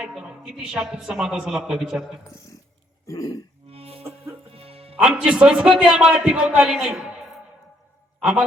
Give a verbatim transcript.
किती शाब्दिक समाज असेल आपला विचार करा. आमची संस्कृती आम्हाला टिकवता आली नाही. आम्हाला